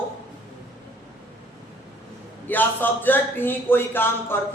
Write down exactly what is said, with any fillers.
या सब्जेक्ट ही कोई काम करता